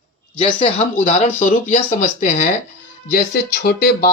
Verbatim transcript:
जैसे हम उदाहरण स्वरूप यह समझते हैं, जैसे छोटे